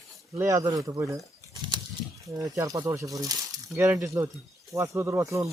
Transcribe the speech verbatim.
लय आजारी होतं पहिलं, चार पाच वर्षापूर्वी. गॅरंटीच नव्हती. वाचलो तर वाचलो.